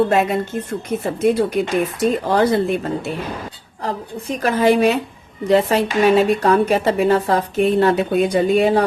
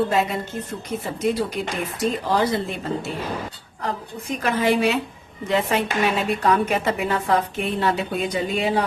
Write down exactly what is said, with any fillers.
बैगन की सूखी सब्जी जो कि टेस्टी और जल्दी बनती है। अब उसी कढ़ाई में जैसा ही मैंने भी काम किया था बिना साफ किए ही, ना देखो ये जली है ना